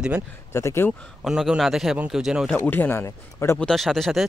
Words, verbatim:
দিবেন যাতে কেউ অন্য কেউ না দেখে এবং কেউ যেন ওটা উঠিয়ে না আনে। ওটা পোতার সাথে সাথে